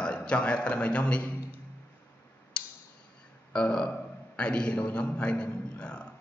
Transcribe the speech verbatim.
trong add tại mấy nhóm đi uh, i đê hello nhóm hay là